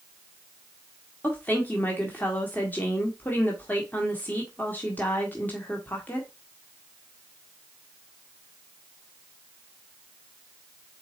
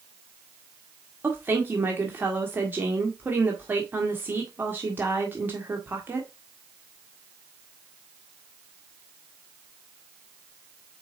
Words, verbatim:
"Oh, thank you, my good fellow," said Jane, putting the plate on the seat while she dived into her pocket.